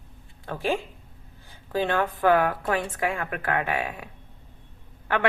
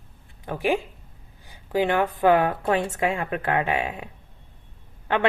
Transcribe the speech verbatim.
Okay, queen of coins का यहाँ पर कार्ड आया है। अब